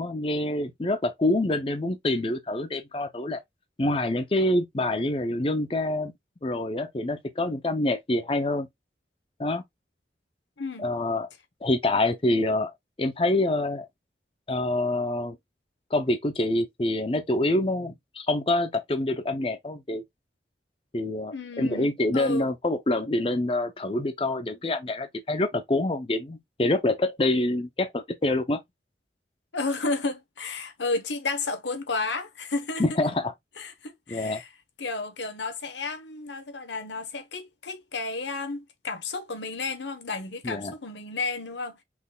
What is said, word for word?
Nó nghe rất là cuốn nên em muốn tìm hiểu thử để em coi thử là ngoài những cái bài như là dân ca rồi á, thì nó sẽ có những cái âm nhạc gì hay hơn. Đó. Ừm. Ờ, hiện tại thì, ờ, em thấy, ơ, ờ, công việc của chị thì nó chủ yếu nó không có tập trung vô được âm nhạc, đúng hông chị? Thì, ờ, em Ừm, nghĩ chị nên, ừ. ơ, có một lần thì nên, ơ, thử đi coi những cái âm nhạc đó, chị thấy rất là cuốn luôn, chị chị rất là thích đi các phần tiếp theo luôn á. Ừ. Ừ, chị đang sợ cuốn quá. Dạ. Kiểu kiểu, nó sẽ nó sẽ, gọi là, nó sẽ kích thích cái, a, cảm xúc của mình lên, đúng không? Đẩy cái cảm Dạ. xúc của mình lên, đúng không?